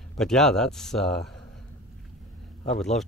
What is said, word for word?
But yeah, that's, uh, I would love